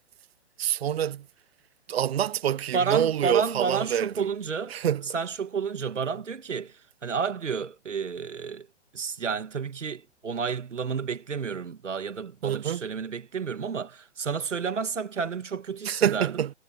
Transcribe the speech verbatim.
Sonra anlat bakayım ne Baran oluyor Baran Baran falan şok derdim. olunca, sen şok olunca Baran diyor ki hani abi diyor, eee, s- yani tabii ki onaylamanı beklemiyorum daha ya da Hı bana bir şey hı. söylemeni beklemiyorum ama sana söylemezsem kendimi çok kötü hissederdim.